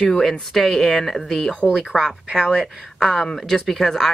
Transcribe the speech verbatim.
do and stay in the Holy Crop palette, um, just because I